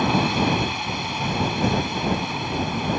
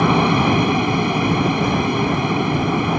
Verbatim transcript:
(no speech)